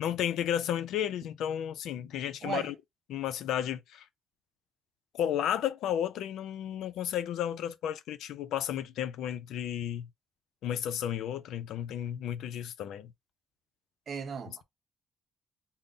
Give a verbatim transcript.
não tem integração entre eles. Então, sim, tem gente que Ué. mora numa cidade colada com a outra e não, não consegue usar o transporte coletivo, passa muito tempo entre uma estação e outra, então tem muito disso também. É, não.